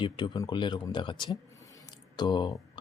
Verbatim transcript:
Gift open করলে এরকম দেখাচ্ছে। তো